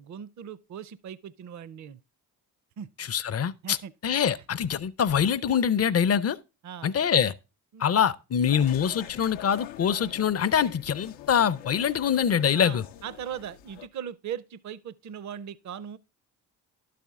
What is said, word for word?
గొంతులు కోసి పైకొచ్చిన వాడిని. చూసారా? అంటే అది ఎంత వైలెంట్‌గా ఉందండి ఆ డైలాగు. ఆ! అంటే హ్మ్. అలా నేను మోసొచ్చినోడిని కాదు, కోసొచ్చినోడిని అంటే అది ఎంత వైలెంట్‌గా ఉందండి ఆ ఆ! డైలాగు. ఆ తర్వాత ఇటుకలు పేర్చి పైకొచ్చిన వాడిని కాను.